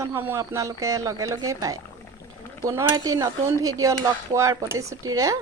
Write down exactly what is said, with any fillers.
সমূহ আপোনালোকে লগে লগেই পায়। পুনৰ এটি নতুন ভিডিঅ' লগ পোৱাৰ প্ৰতিশ্ৰুতিৰে